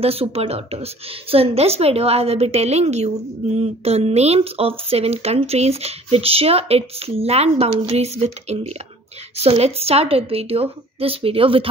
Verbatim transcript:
the super daughters. So in this video I will be telling you the names of seven countries which share its land boundaries with India. So let's start with video this video without